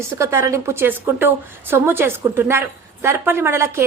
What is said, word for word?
ఇసుక తరలింపు చేసుకుంటూ సొమ్ము చేసుకుంటున్నారు. దర్పల్లి మండల